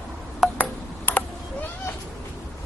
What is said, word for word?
(no speech)